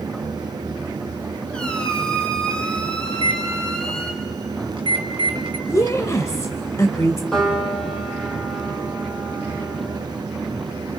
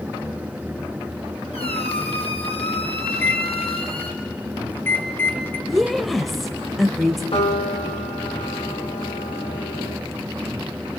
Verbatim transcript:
Yes, agreed.